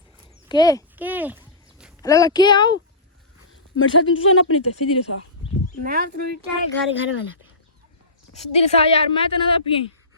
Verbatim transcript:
কে কে लगा के आओ मेरे साथ तू ना अपनी सीधी रसा मैं तो घर घर बना सीधी रसा यार मैं तो ना पिए